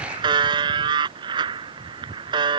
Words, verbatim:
(no speech)